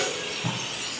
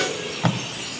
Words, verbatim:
(no speech)